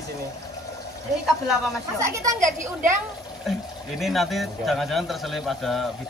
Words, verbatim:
Sini. Ini kabel apa Mas? Masa kita nggak diundang? Ini nanti jangan-jangan terselip ada video.